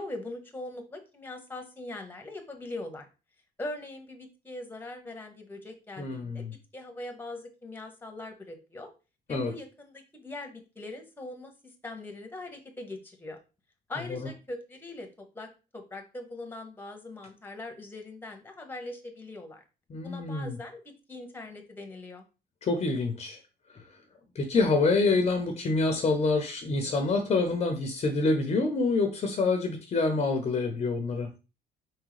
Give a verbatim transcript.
ve bunu çoğunlukla kimyasal sinyallerle yapabiliyorlar. Örneğin bir bitkiye zarar veren bir böcek geldiğinde Hımm. bitki havaya bazı kimyasallar bırakıyor ve bu Evet, yakındaki diğer bitkilerin savunma sistemlerini de harekete geçiriyor. Ayrıca doğru. kökleriyle toprak, toprakta bulunan bazı mantarlar üzerinden de haberleşebiliyorlar. Buna Hımm. bazen bitki interneti deniliyor. Çok ilginç. Peki havaya yayılan bu kimyasallar insanlar tarafından hissedilebiliyor mu yoksa sadece bitkiler mi algılayabiliyor bunları?